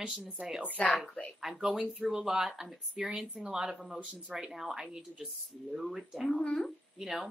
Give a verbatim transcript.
permission to say, okay, exactly. I'm going through a lot. I'm experiencing a lot of emotions right now. I need to just slow it down, mm-hmm. you know?